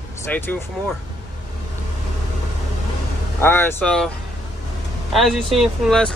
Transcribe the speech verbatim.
Stay tuned for more. Alright, so as you've seen from the last